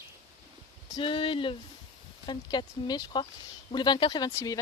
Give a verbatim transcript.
le vingt-quatre mai, je crois, ou le vingt-quatre et vingt-six mai.